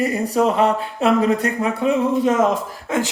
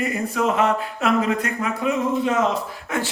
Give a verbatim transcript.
Getting so hot, I'm gonna take my clothes off and